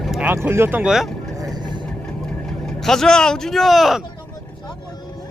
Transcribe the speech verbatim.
아 걸렸던 거야? 가자 우준현!